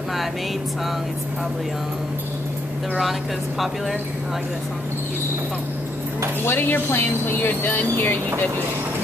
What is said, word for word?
My main song is probably um, the Veronica's Popular. I like that song. It's fun. What are your plans when you're done here at U W A?